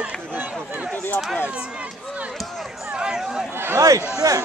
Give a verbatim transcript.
Into the uprights. Right, good.